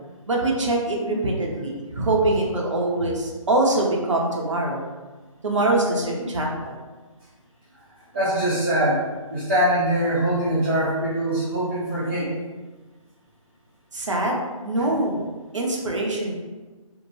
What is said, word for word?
But we check it repeatedly, hoping it will always also become tomorrow. Tomorrow's dessert champion. That's just sad. You're standing there holding a jar of pickles, hoping for a cake. Sad? No. Inspiration.